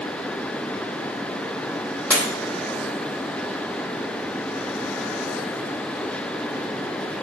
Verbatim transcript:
(no speech)